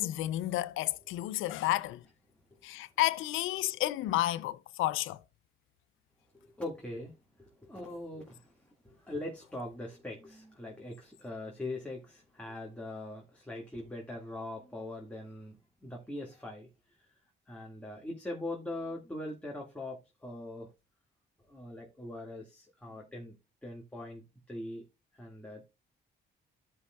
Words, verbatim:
is winning the exclusive battle. At least in my book, for sure. Okay. Uh, let's talk the specs. Like X, uh, Series X had the slightly better raw power than the P S five, and uh, it's about the twelve teraflops. Uh, uh, like whereas uh, ten ten point three and uh,